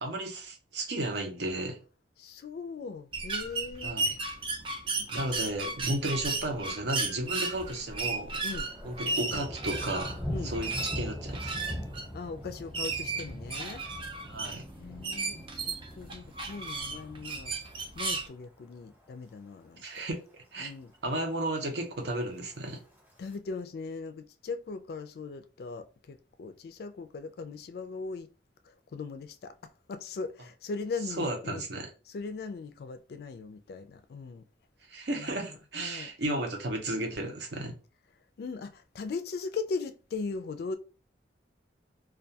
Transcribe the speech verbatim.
あまり好きではないんで。そう。へえ。はい。なので、本当にしょっぱいものですね。なんで自分で買うとしても、うん、本当におかきとか、うん、そういう地形になっちゃうんですよ。あ、お菓子を買うとしてもね。はい。タイの甘いものはないと逆にダメだな、なんて。うん、甘いものはじゃあ結構食べるんですね。食べてますね。なんかちっちゃい頃からそうだった。結構小さい頃からだから虫歯が多い子供でした。そ、それなのに、そうだったんですね。それなのに変わってないよみたいな。うん。今もちょっと食べ続けてるんですね。うん、あ、食べ続けてるっていうほど